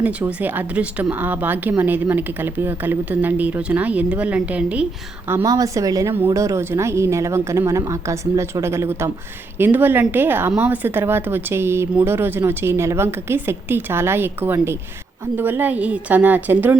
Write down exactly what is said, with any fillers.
చూసే అదృష్టం, ఆ భాగ్యం అనేది మనకి కలిపి కలుగుతుందండి ఈ రోజున. ఎందువల్ల అంటే అండి, అమావాస్య వెళ్ళిన మూడో రోజున ఈ నెలవంకను మనం ఆకాశంలో చూడగలుగుతాం. ఎందువల్లంటే అమావాస్య తర్వాత వచ్చే ఈ మూడో రోజున వచ్చే ఈ నెలవంకకి శక్తి చాలా ఎక్కువ అండి. అందువల్ల ఈ చన చంద్రుడిని